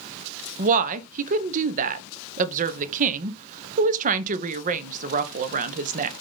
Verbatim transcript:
Why, he couldn't do that, observed the king, who was trying to rearrange the ruffle around his neck.